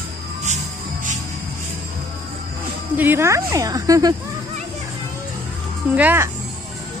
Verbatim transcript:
Jadi rame ya? Enggak.